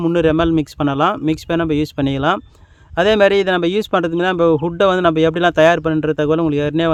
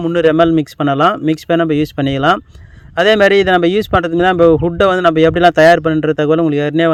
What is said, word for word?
முந்நூறு ML mix பண்ணலாம். Mix பண்ணி நம்ம யூஸ் பண்ணிக்கலாம். அதே மாதிரி இதை நம்ம யூஸ் பண்ணுறதுக்கு தான் நம்ம ஹுட்டை வந்து நம்ம எப்படிலாம் தயார் பண்ணுற தகவல் உங்களுக்கு ஏற்கனவே